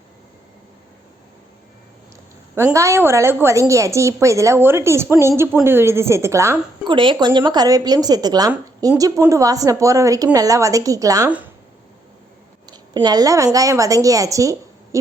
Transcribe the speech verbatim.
வெங்காயம் ஓரளவுக்கு வதங்கியாச்சு. இப்போ இதில் ஒரு டீஸ்பூன் இஞ்சி பூண்டு விழுது சேர்த்துக்கலாம். கூடவே கொஞ்சமாக கருவேப்பிலையும் சேர்த்துக்கலாம். இஞ்சி பூண்டு வாசனை போகிற வரைக்கும் நல்லா வதக்கிக்கலாம். இப்போ நல்லா வெங்காயம் வதங்கியாச்சு.